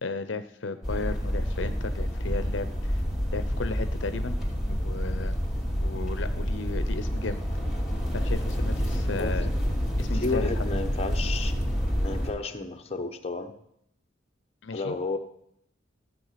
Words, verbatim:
آه، لعب في بايرن ولعب في انتر، لعب في ريال، لعب لعب في كل حتة تقريبا. و... ولا وليه ليه اسم جامد. أنا شايف إن ماتيس آه، اسم في يستاهل واحد الحق. ما ينفعش ما ينفعش ما نختاروش طبعا، لو ماشي. هو